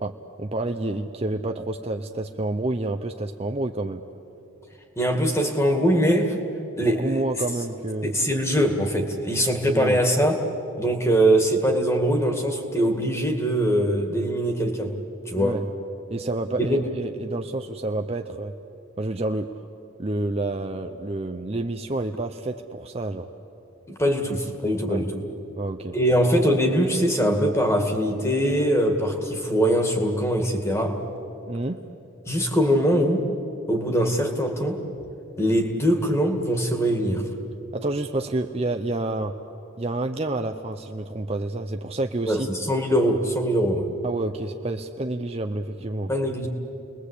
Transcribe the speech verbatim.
Enfin, on parlait qu'il n'y avait pas trop cet, cet aspect embrouille, il y a un peu cet aspect embrouille quand même. Il y a un peu cet aspect embrouille, mais Beaucoup les- moins quand même c'est que. c'est le jeu, en fait. Ils sont préparés à Ouais. ça, donc euh, c'est pas des embrouilles dans le sens où tu es obligé de, euh, d'éliminer quelqu'un, tu Ouais. vois. Et ça va pas. Et Et, donc, et- et dans le sens où ça va pas être. euh, Enfin, je veux dire, le, le, la, le, l'émission, elle est pas faite pour ça, genre. pas du tout, pas du tout, pas Ouais. du tout. Ah, ok. Et en fait, au début, tu sais, c'est un peu par affinité, euh, par qui fout rien sur le camp, et cetera. Mhm. Jusqu'au moment où, au bout d'un certain temps, les deux clans vont se réunir. Attends, juste parce que il y a, il y a, il y a un gain à la fin, si je me trompe pas, c'est ça. C'est pour ça que Ouais, c'est aussi. cent mille euros, cent mille euros. Ah ouais, ok, c'est pas, c'est pas négligeable, effectivement. Pas négligeable.